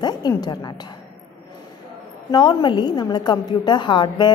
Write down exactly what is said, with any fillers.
the internet. Normally, we computer hardware